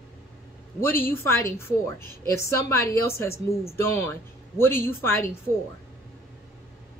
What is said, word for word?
What are you fighting for? If somebody else has moved on, what are you fighting for?